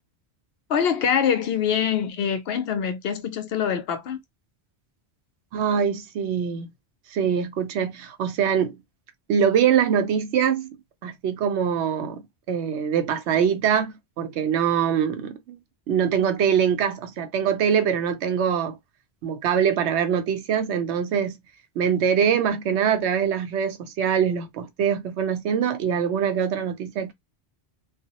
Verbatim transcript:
Hola, Cari, aquí bien. Eh, cuéntame, ¿ya escuchaste lo del Papa? Ay, sí, sí, escuché. O sea, lo vi en las noticias, así como eh, de pasadita, porque no, mm, no tengo tele en casa. O sea, tengo tele, pero no tengo como cable para ver noticias. Entonces me enteré más que nada a través de las redes sociales, los posteos que fueron haciendo y alguna que otra noticia